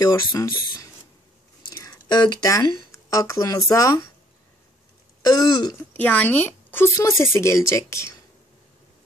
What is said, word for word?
diyorsunuz. Ö'den aklımıza Ö yani kusma sesi gelecek.